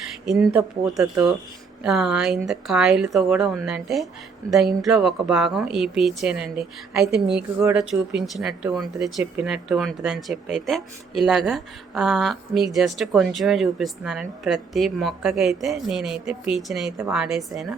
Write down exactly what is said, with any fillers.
ఇంత పూతతో ఇంత కాయలతో కూడా ఉందంటే దీంట్లో ఒక భాగం ఈ పీచేనండి. అయితే మీకు కూడా చూపించినట్టు ఉంటుంది, చెప్పినట్టు ఉంటుంది అని చెప్పి అయితే ఇలాగా మీకు జస్ట్ కొంచెమే చూపిస్తున్నానండి. ప్రతి మొక్కకైతే నేనైతే పీచునైతే వాడేసాను.